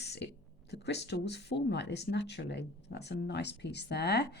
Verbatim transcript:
It, the crystals form like this naturally. That's a nice piece there.